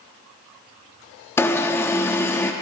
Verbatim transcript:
(no speech)